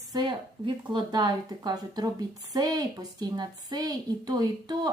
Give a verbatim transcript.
все відкладають і кажуть, робіть це, і постійно це, і то, і то,